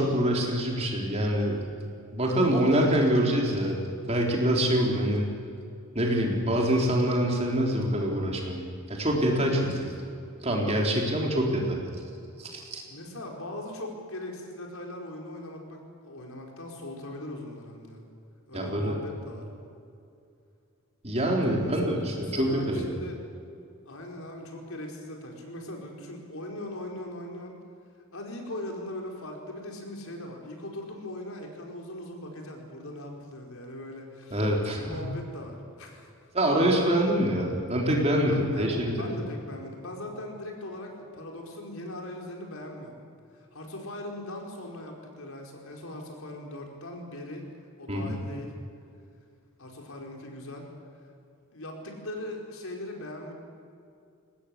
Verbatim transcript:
uğraştırıcı bir şey. Yani bakalım oynarken göreceğiz ya. Belki biraz şey olur hani ne bileyim bazı insanlar hani sevmez ya bu kadar uğraşmayı. Yani çok detay çünkü. Tamam gerçekçi ama çok detay. Mesela bazı çok gereksiz detaylar oyunu oynamak, oynamaktan soğutabilir uzun dönemde. Ya öyle. Yani ben de düşünüyorum. Çok detay. Aynen abi çok gereksiz detay. Çünkü mesela düşün oynuyorsun oynuyorsun oynuyorsun. Hadi ilk oynadığında böyle farklı bir de şimdi şey de var. İlk oturdun mu oyuna ekrana uzun uzun bakacaksın. Burada ne yapılıyor diye yani böyle. Evet. Muhabbet de var. Sen arayüzü beğendin mi ya? Ben pek beğenmedim. Değişebilir. Ben de pek beğenmedim. Ben zaten direkt olarak Paradox'un yeni arayüzlerini beğenmiyorum. Hearts of Iron'dan sonra yaptıkları en son, en son Hearts of Iron dörtten beri o da aynı değil. Hearts of Iron iki güzel. Yaptıkları şeyleri beğenmiyorum.